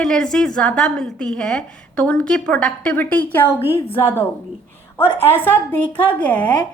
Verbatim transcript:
Energy ज़्यादा मिलती है तो उनकी प्रोडक्टिविटी क्या होगी, ज़्यादा होगी। और ऐसा देखा गया है